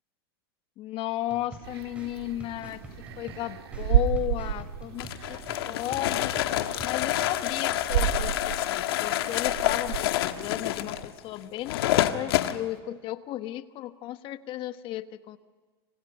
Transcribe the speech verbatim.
Nossa, menina, que coisa boa! Como que pode? Mas eu sabia que ia conseguir, porque eles estavam precisando de uma pessoa bem no teu perfil e com o teu currículo, com certeza você ia ter conseguido.